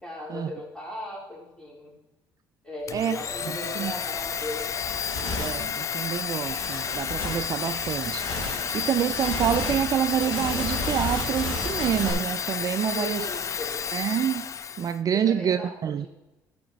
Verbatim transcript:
ficar batendo um papo, enfim. É, é, eu também gosto, dá para conversar bastante. E também São Paulo tem aquela variedade de teatro e cinema, né? Também uma variedade, é, uma grande gama.